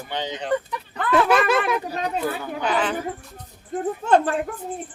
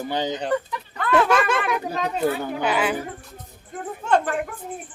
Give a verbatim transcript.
ไม่ครับ